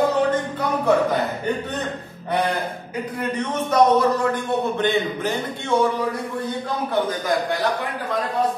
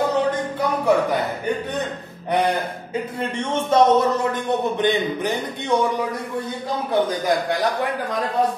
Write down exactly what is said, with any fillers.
Overloading कम करता है, it it reduce the overloading of brain, brain की ओवरलोडिंग को ये कम कर देता है। पहला पॉइंट हमारे पास